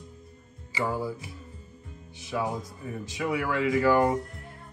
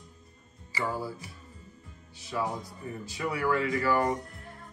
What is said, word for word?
garlic, shallots, and chili are ready to go.